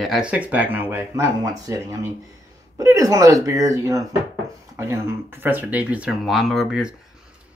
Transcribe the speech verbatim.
I have six pack no way, not in one sitting. I mean, but it is one of those beers, you know, again, Professor Davies term lawnmower beers.